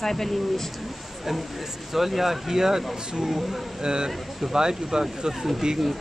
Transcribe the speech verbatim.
Bei Berlin nicht. Ähm, es soll ja hier zu äh, Gewaltübergriffen gegen